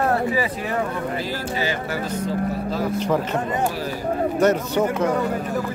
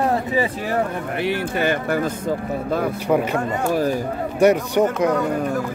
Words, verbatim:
ثلاثين أربعين تاع عطاونا السوق. تبارك الله. داير السوق